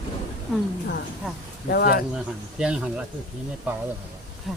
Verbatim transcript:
อืมค่ะแต่ว่าเสียงหันเสียงหันละคือผีในป่าเลยค่ะ